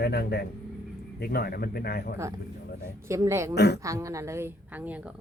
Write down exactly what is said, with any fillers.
ได้นางแดงเล็กหน่อยนะมันเป็นอายหอดบึ้งของเราได้เข็มแรกมันพังอันนั้นเลยพังยังก็